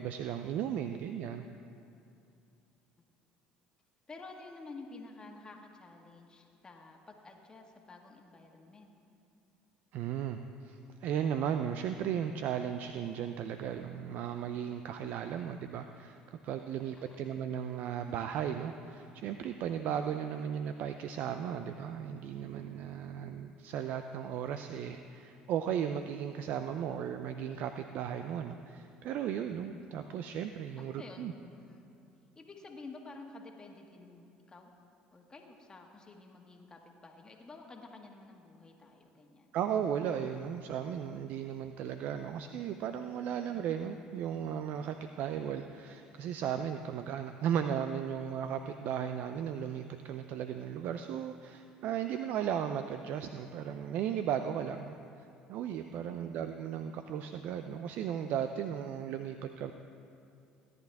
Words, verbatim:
ba silang inumin, ganyan. Pero ano yun naman yung pinaka nakaka-challenge sa pag-adjust sa bagong environment? Hmm. Ayan naman 'no, siyempre yung challenge din diyan talaga yung mga magiging kakilala mo, 'di ba? Kapag lumipat ka naman ng, ah, bahay 'no, siyempre panibago na naman yung na pakikisama, 'di ba? Hindi naman na sa lahat ng oras, eh, okey yung magiging kasama mo or magiging kapitbahay mo 'no. Pero yun 'no, tapos siyempre yung Ano ba yun? routine. Ibig sabihin ba parang nakadepende din ikaw or kayo sa kung sino yung magiging kapitbahay niyo? Eh, 'di ba kanya-kanya naman ng buhay tayo, ganyan. Ako wala, eh, 'no, sa'min hindi naman talaga ano, kasi parang wala lang rin 'no, yung, ah, mga kapitbahay wal kasi sa'min kamag-anak naman namin yung mga kapitbahay namin nung lumipat kami talaga ng lugar. So, ah, hindi mo na kailangan mag-adjust 'no, parang naninibago ka lang. Uy, parang ang dami mo ng ka-close agad 'no, kasi nung dati nung lumipat ka